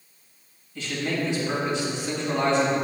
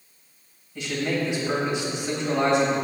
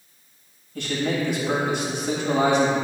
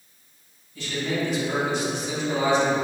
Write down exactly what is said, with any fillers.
He should make this purpose the centralizing